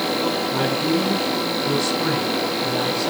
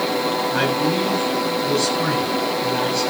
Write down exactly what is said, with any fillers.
I believe it was free.